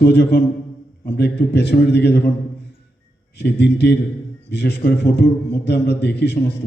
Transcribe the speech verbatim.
তো যখন আমরা একটু পেছনের দিকে যখন সেই দিনটির বিশেষ করে ফটোর মধ্যে আমরা দেখি সমস্ত